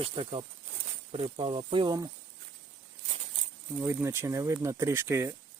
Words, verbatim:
Ось така припала пилом. Видно чи не видно, трішки